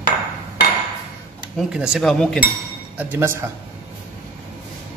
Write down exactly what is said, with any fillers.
ممكن اسيبها وممكن ادي مسحه